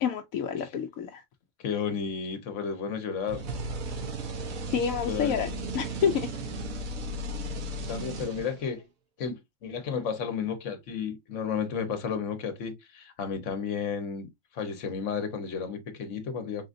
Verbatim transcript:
emotiva la película. Qué bonito, pero es bueno llorar. Sí, me gusta llorar. También, pero mira que, que, mira que me pasa lo mismo que a ti. Normalmente me pasa lo mismo que a ti. A mí también falleció mi madre cuando yo era muy pequeñito, cuando iba